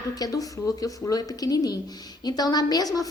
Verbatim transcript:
do que do flúor, que o flúor é pequenininho. Então, na mesma